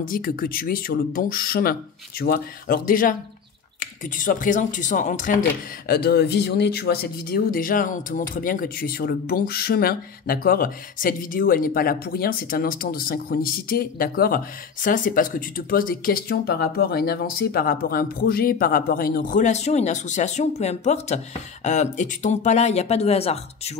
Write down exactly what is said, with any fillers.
indique que tu es sur le bon chemin, tu vois. Alors déjà, que tu sois présent, que tu sois en train de, de visionner, tu vois, cette vidéo, déjà, on te montre bien que tu es sur le bon chemin, d'accord? Cette vidéo, elle n'est pas là pour rien, c'est un instant de synchronicité, d'accord? Ça, c'est parce que tu te poses des questions par rapport à une avancée, par rapport à un projet, par rapport à une relation, une association, peu importe, euh, et tu tombes pas là, il n'y a pas de hasard, tu vois.